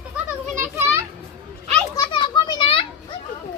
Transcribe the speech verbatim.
কত কমি না এই কত কমি না